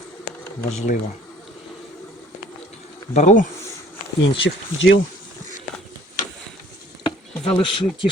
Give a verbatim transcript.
важливо. Беру інших бджіл. Залишу ті,